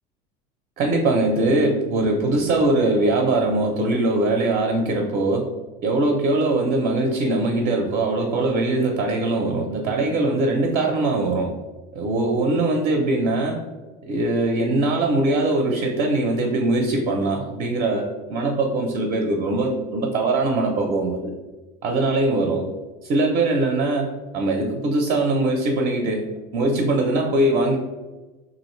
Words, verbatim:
கண்டிப்பாங்க. இது ஒரு புதுசா ஒரு வியாபாரமோ, தொழிலோ, வேலையோ ஆரம்பிக்கிறப்போ, எவ்வளோக்கு எவ்வளோ வந்து மகிழ்ச்சி நம்மகிட்ட இருக்கோ, அவ்வளோக்கு அவ்வளோ வெளியிருந்து தடைகளும் வரும். இந்த தடைகள் வந்து ரெண்டு காரணமா வரும். ஒ ஒண்ணு வந்து எப்படின்னா, எ என்னால முடியாத ஒரு விஷயத்த நீ வந்து எப்படி முயற்சி பண்ணலாம்? அப்படிங்கிற மனப்பக்குவம் சில பேருக்கு இருக்கும். ரொம்ப ரொம்ப தவறான மனப்பக்குவம் அது. அதனாலயும் வரும். சில பேர் என்னன்னா, நம்ம எதுக்கு புதுசா ஒண்ணு முயற்சி பண்ணிக்கிட்டு, முயற்சி பண்றதுன்னா போய் வாங்கி